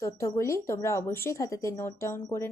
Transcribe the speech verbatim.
তথ্যগুলি তোমরা অবশ্যই খাতাতে নোট ডাউন করে